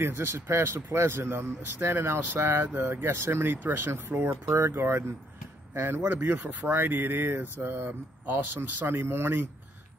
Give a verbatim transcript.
This is Pastor Pleasant. I'm standing outside the Gethsemane Threshing Floor Prayer Garden, and what a beautiful Friday it is. Um, awesome sunny morning.